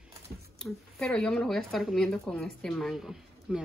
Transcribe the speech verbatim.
Pero yo me lo voy a estar comiendo con este mango.